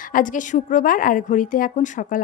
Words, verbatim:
আজকে শুক্রবার আর ঘড়িতে এখন সকাল